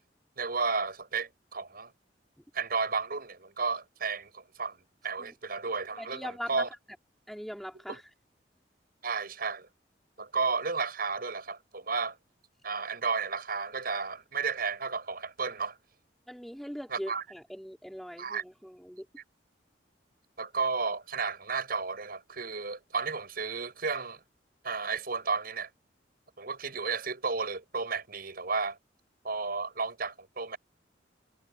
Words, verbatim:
เรียกว่าสเปคของ Android บางรุ่นเนี่ยมันก็แซงของฝั่ง iOS ไปแล้วด้วยทั้งเรื่องของกล้องอันนี้ยอมรับค่ะใช่ใช่แล้วก็เรื่องราคาด้วยแหละครับผมว่าอ่า Android เนี่ยราคาก็จะไม่ได้แพงเท่ากับของ Apple เนาะมันมีให้เลือกเยอะค่ะ Android ราคาแล้วก็ขนาดของหน้าจอด้วยครับคือตอนที่ผมซื้อเครื่องอ่า iPhone ตอนนี้เนี่ยผมก็คิดอยู่ว่าจะซื้อ Pro หรือ Pro Max ดีแต่ว่าพอลองจับของ Pro Max